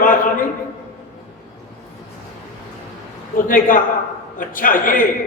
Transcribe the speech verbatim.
सुनी, उसने कहा अच्छा ये